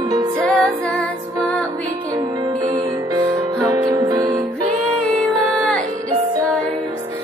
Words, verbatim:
tells us what we can be. How can we